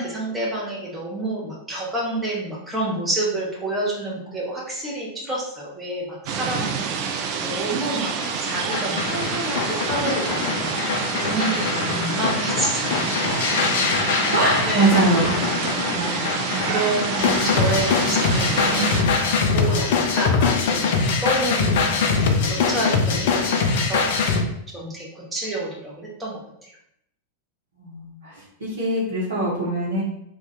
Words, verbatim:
그 상대방에게 너무 막 격앙된 막 그런 모습을 보여주는 게 확실히 줄었어요. 왜 막 사람들이 너무 막 자기가 못하는 듯하고 본인이 민망해지잖아요. 맞아요. 그런 저의 모습을 보고 나니까 이거는 고쳐야겠다 생각해서 좀 되게 고치려고 노력을 했던 것 같아요. 어. 이게 그래서 보면은